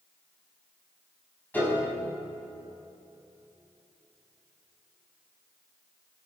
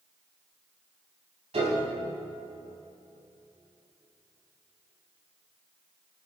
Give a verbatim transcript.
(no speech)